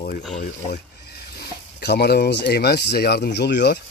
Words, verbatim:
Oy oy oy. Kameramız Eymen size yardımcı oluyor.